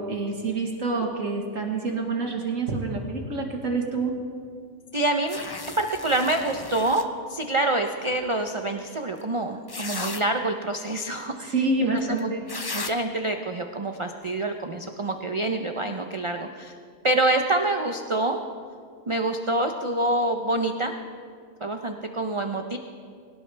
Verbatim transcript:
eh, sí he visto que están diciendo buenas reseñas sobre la película. ¿Qué tal estuvo? Sí, a mí en particular me gustó. Sí, claro, es que los Avengers se volvió como, como muy largo el proceso. Sí, no sé, mucha gente le cogió como fastidio al comienzo, como que bien, y luego, ay, no, qué largo. Pero esta me gustó, me gustó, estuvo bonita, fue bastante como emotiva.